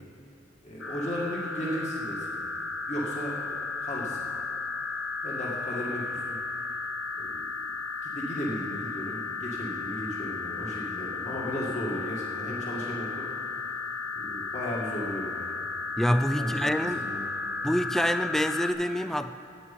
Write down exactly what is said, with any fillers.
E, hocalar dedi ki geleceksin dedi. Yoksa kalırsın. Ben de artık kaderime küstüm. E, gidebildim, gidiyorum. Geçebildim, geçiyorum. O şekilde. Ama biraz zor oluyor gerçekten. Hem çalışamıyorum. E, bayağı bir zor oluyor. Ya bu hikayenin bu hikayenin benzeri demeyeyim.